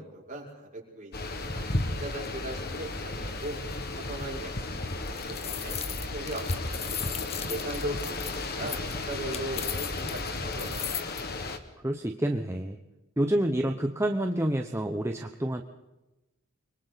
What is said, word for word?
가볍고 있는 여자들과 그리고 평범한 그래서 예산도 그럴 수 있겠네. 요즘은 이런 극한 환경에서 오래 작동한